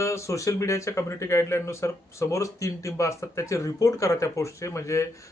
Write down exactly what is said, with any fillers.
social मीडियाच्या community गाईडलाईननुसार समोरच तीन टिंब असतात, त्याचे रिपोर्ट करा त्या पोस्टचे, म्हणजे